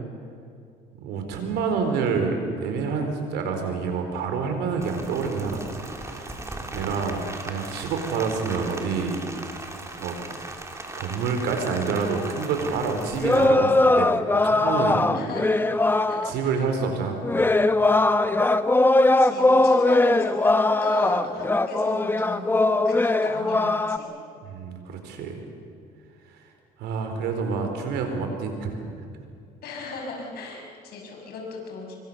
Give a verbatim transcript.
뭐 천만 원을 매매한 숫자라서 이게 뭐 바로 할 만한 게 안 떠오르긴 하나. 내가 그냥 십억 받았으면 어디 뭐 건물까지는 아니더라도 큰 거 좀 하라고 집이나 천만 집을 살 수 없잖아. 왜와 야고 야고 왜와 야고 야고 왜와. 음 그렇지. 아 그래도 막 주면 고맙지.